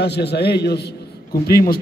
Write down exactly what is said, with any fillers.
Gracias a ellos cumplimos